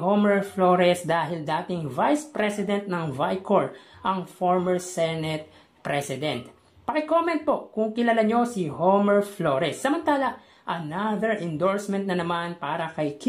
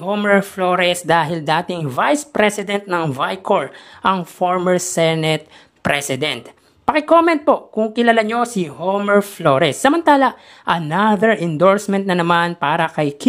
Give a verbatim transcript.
Homer Flores dahil dating Vice President ng Vicor ang former Senate President. Paki-comment po kung kilala nyo si Homer Flores. Samantala, another endorsement na naman para kay